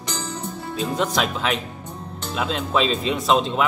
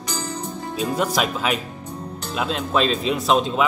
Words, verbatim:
Tiếng rất sạch và hay. Lát nữa em quay về phía đằng sau cho các bác